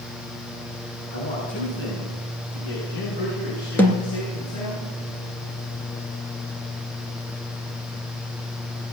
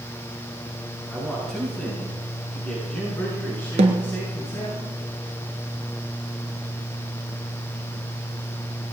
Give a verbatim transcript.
I want two things. To get June Bridger to share with safe and sound